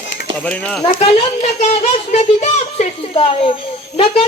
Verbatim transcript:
खबर है ना, न कलम न कागज न किताब से सीखा है, न